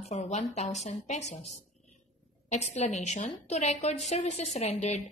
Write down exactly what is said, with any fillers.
for one thousand pesos. Explanation: to record services rendered